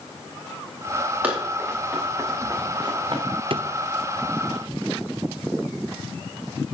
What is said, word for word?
(no speech)